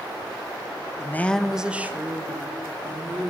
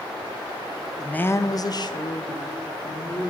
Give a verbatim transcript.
The man was a shrewd one.